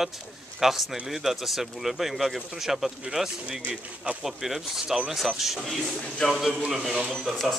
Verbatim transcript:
გახსნილი დაწესებულება იმ გაგებთ რომ შაბათ-კვირას რიგი აპყოფირებს სწავლენ სახლში. ის ჯავდებულები რომელთაც